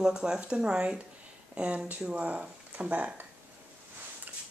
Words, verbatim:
look left and right and to uh, come back.